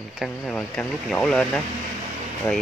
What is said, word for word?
căng bằng căng lúc nhổ lên đó, rồi